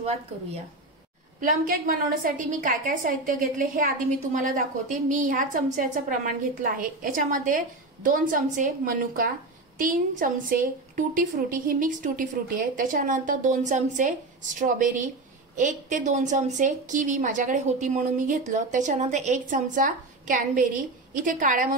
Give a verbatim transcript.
सुरुवात करूया. Plum cake बनवण्यासाठी मी काय काय साहित्य घेतले हे आधी मी तुम्हाला दाखवते. मी ह्या चमच्याचं प्रमाण घेतलं आहे. याच्यामध्ये दोन चमचे मनुका, तीन चमचे टूटी फ्रुटी, ही मिक्स टूटी फ्रुटी आहे. त्याच्यानंतर दोन चमचे स्ट्रॉबेरी, एक ते दोन चमचे किवी माझ्याकडे होती म्हणून मी घेतलं. त्याच्यानंतर एक चमचा कॅनबेरी, इथे काळ्या